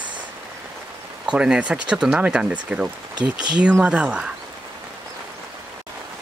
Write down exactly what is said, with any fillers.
これね、さっきちょっと舐めたんですけど、激うまだわ。